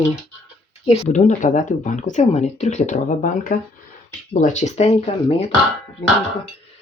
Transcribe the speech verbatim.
І буду накладати в банку. Це в мене трьохлітрова банка. Була чистенька, мита, гарненько.